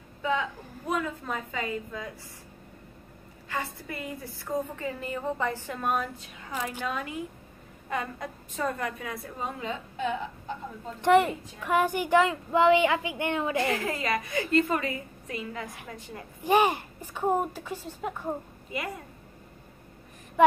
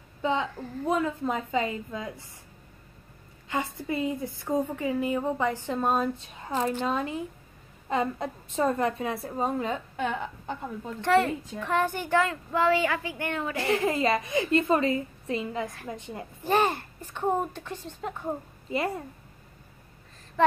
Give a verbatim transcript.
but one of my favourites has to be The School for Good and Evil by Saman Chainani. Um, uh, sorry if I pronounced it wrong, look, uh, I can't be bothered to read it. Kirsty, don't worry, I think they know what it is. Yeah, you've probably seen us mention it. Yeah, it's called The Christmas Book Haul. Yeah.